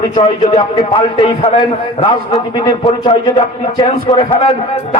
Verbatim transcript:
পরিচয় যদি আপনি পাল্টেই ফেলেন, রাজনীতিবিদের পরিচয় যদি আপনি চেঞ্জ করে ফেলেন,